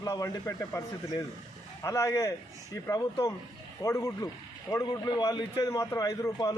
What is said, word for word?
అట్లా వండి పెట్టే పరిస్థితి లేదు. అలాగే ఈ ప్రభుత్వం కోడిగుడ్లు కోడిగుడ్లు వాళ్ళు ఇచ్చేది మాత్రం ఐదు రూపాయలు